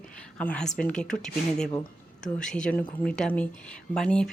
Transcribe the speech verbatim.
আমার হাজব্যান্ডকে একটু টিফিনে দেব। তো সেই জন্য ঘুগনিটা আমি বানিয়ে